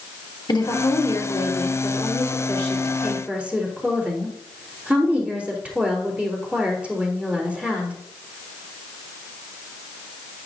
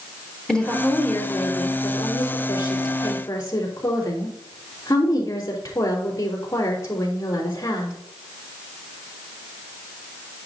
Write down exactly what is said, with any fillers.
And if a whole year's wages was only sufficient to pay for a suit of clothing, how many years of toil would be required to win Yoletta's hand?